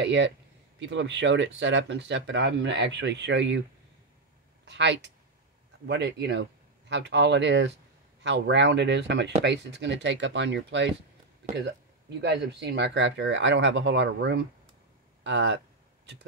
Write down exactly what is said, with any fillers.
yet. People have showed it set up and stuff, but I'm going to actually show you height, what it, you know, how tall it is, how round it is, how much space it's going to take up on your place. Because you guys have seen my crafter. I don't have a whole lot of room uh, to put